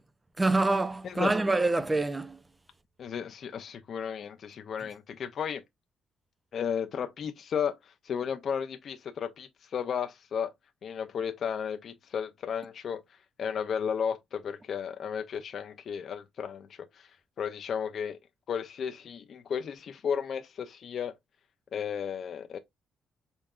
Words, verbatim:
Però, però ne Esatto. vale la pena. Es- sì, sicuramente, sicuramente. Che poi eh, tra pizza, se vogliamo parlare di pizza, tra pizza bassa, quindi napoletana, e pizza al trancio è una bella lotta perché a me piace anche al trancio. Però diciamo che qualsiasi, in qualsiasi forma essa sia, eh,